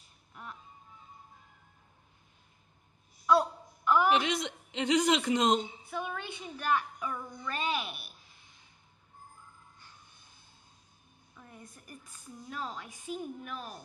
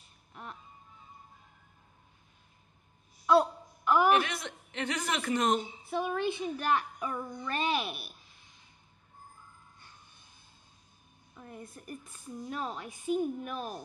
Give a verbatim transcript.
Uh, oh, oh. It is, it is a gnome. Acceleration.array. Okay, so it's no. I see no.